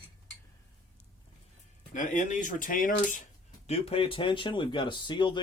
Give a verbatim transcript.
Now in these retainers, do pay attention. We've got a seal there.